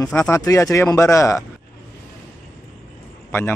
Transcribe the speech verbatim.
Sangat-sangat ceria-ceria membara. Panjang